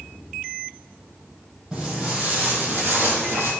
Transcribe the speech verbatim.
(no speech)